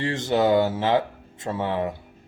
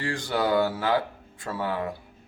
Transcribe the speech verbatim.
Use a nut from a